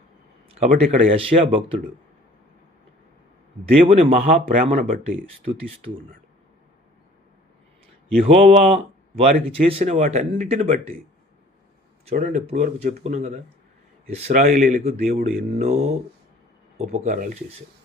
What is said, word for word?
కాబట్టి ఇక్కడ యెషయా భక్తుడు దేవుని మహాప్రేమను బట్టి స్తుతిస్తూ ఉన్నాడు. యెహోవా వారికి చేసిన వాటన్నిటిని బట్టి. చూడండి, ఇప్పుడు వరకు చెప్పుకున్నాం కదా, ఇశ్రాయేలీయులకు దేవుడు ఎన్నో ఉపకారాలు చేశాడు.